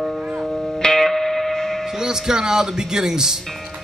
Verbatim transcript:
So that's kind of how the beginnings